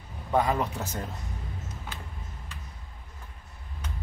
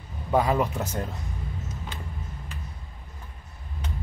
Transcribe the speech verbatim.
bajan los traseros.